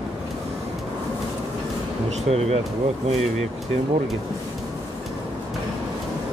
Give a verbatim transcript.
Ну что, ребят, вот мы в Екатеринбурге.